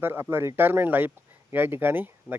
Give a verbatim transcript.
तर आपलं retirement life या ठिकाणी नक्की